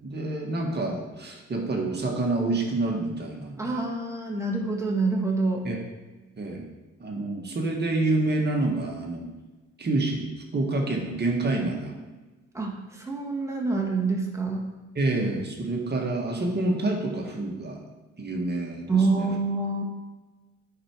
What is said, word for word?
で、なんか、やっぱりお魚美味しくなるみたいなんで。ああ、なるほどなるほど。ええ、ええ。あの、それで有名なのが、あの、九州、福岡県の玄界灘。あ、そんなのあるんですか？ええ、それから、あそこのタイとかフグが有名あですね。あ。